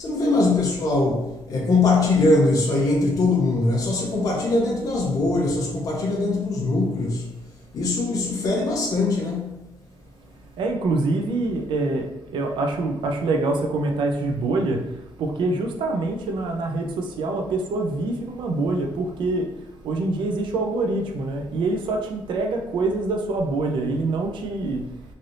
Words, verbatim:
Você não vê mais o pessoal é, compartilhando isso aí entre todo mundo, né? Só se compartilha dentro das bolhas, só se compartilha dentro dos núcleos. Isso, isso fere bastante, né? É, inclusive, é, eu acho, acho legal você comentar isso de bolha, porque justamente na, na rede social a pessoa vive numa bolha, porque hoje em dia existe o algoritmo, né? E ele só te entrega coisas da sua bolha, ele não te...